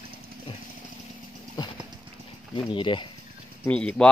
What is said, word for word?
นี่นี่เด้มีอีกบ่